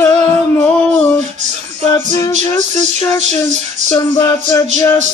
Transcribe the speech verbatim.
More, but they're just distractions. Some bots are just